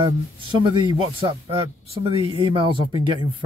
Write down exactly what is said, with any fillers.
Um, some of the WhatsApp, uh, some of the emails I've been getting from